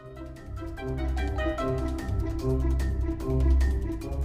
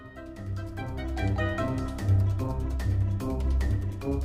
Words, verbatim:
(no speech)